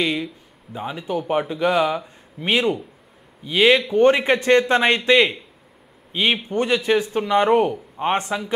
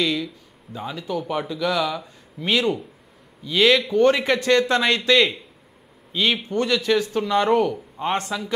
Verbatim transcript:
దానితో పాటుగా మీరు ఏ కోరిక చేతనైతే ఈ పూజ చేస్తున్నారో ఆ సంకల్ప